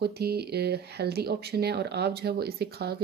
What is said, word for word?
बहुत ही healthy option है और आप जो है वो इसे खा के